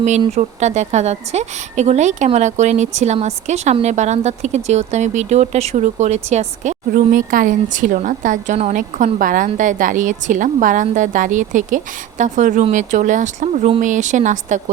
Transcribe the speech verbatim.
Main রোডটা দেখা যাচ্ছে। এগুলাই ক্যামেরা করে নিচ্ছিলাম আজকে সামনের বারান্দা থেকে, যেহেতু আমি ভিডিওটা শুরু করেছি আজকে। রুমে কারেন্ট ছিল না, তার জন্য অনেকক্ষণ বারান্দায় দাঁড়িয়েছিলাম। বারান্দায় দাঁড়িয়ে থেকে তারপর রুমে চলে আসলাম। রুমে এসে নাস্তা